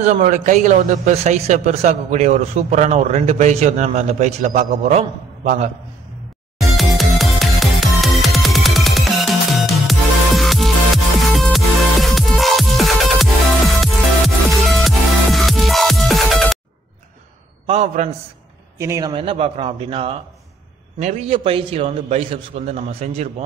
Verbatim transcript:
நம்மளுடைய கைகளை வந்து இப்போ சைஸை பெருசாக்கக்கூடிய ஒரு சூப்பரான ஒரு ரெண்டு பயிற்சி வந்து நம்ம அந்த பயிற்சியில் பார்க்க போகிறோம். வாங்க. ஆ ஃப்ரெண்ட்ஸ், இன்றைக்கி நம்ம என்ன பார்க்குறோம் அப்படின்னா, நிறைய பயிற்சிகளை வந்து பைசெப்ஸ்க்கு வந்து நம்ம செஞ்சுருப்போம்.